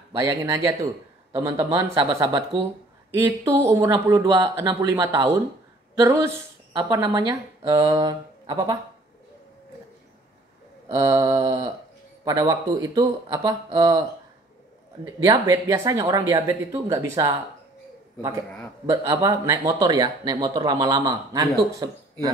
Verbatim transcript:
Bayangin aja tuh, teman-teman, sahabat-sahabatku, itu umur enam puluh dua, enam puluh lima tahun, terus apa namanya? Uh, apa apa? Uh, pada waktu itu apa? Uh, diabetes, biasanya orang diabetes itu nggak bisa pakai apa naik motor ya, naik motor lama-lama, ngantuk. Iya.